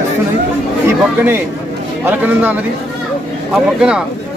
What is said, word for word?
ఈ పక్కనే అలకనంద నది, ఆ పక్కన